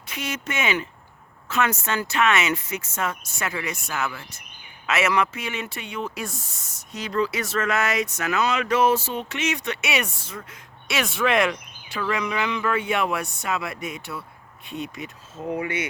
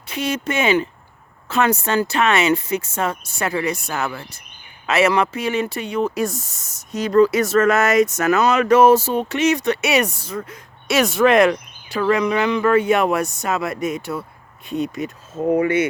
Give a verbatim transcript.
keeping Constantine fixed Saturday Sabbath. I am appealing to you, is Hebrew Israelites and all those who cleave to Israel, to remember Yahweh's Sabbath day, to keep it holy.